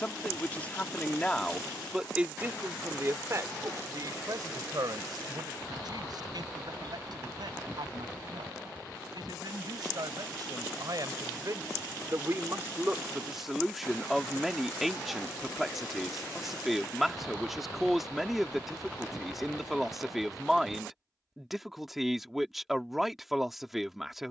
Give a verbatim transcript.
something which is happening now, but is different from the effect that the present occurrence would have produced if the recollected event had not occurred. It is in this direction, I am convinced, that we must look for the solution of many ancient perplexities. The philosophy of matter, which has caused many of the difficulties in the philosophy of mind, difficulties which a right philosophy of matter